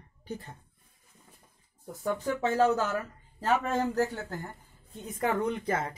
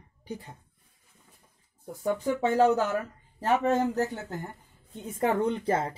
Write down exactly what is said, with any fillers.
ठीक है। तो सबसे पहला उदाहरण यहाँ पे हम देख लेते हैं कि इसका रूल क्या है।